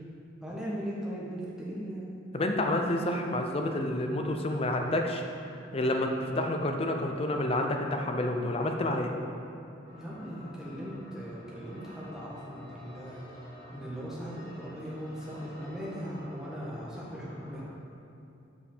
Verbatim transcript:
هنعمل ايه طيب؟ بننتقل. طب انت عملت ايه صح مع الضابط اللي الموت والسم ما يعدكش غير لما تفتح له كرتونه كرتونه من اللي عندك انت محملهم دول، عملت معاه ايه؟ يا عم كلمت كلمت حد اعرفه من ال... من اللي هو صاحب القريه، هو اللي سوى لي. انا مالي يا عم، وانا صاحب الحكومه.